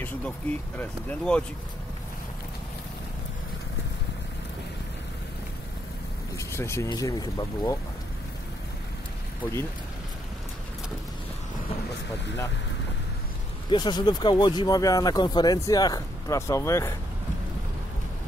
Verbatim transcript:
Żydówki, rezydent Łodzi. Jakieś trzęsienie ziemi chyba było. Polin. Spadlina. Pierwsza Żydówka Łodzi mawiała na konferencjach prasowych.